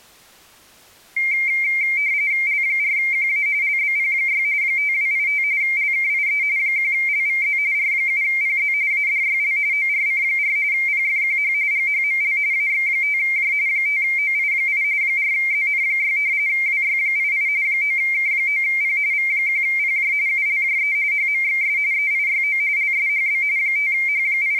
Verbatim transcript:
(no speech)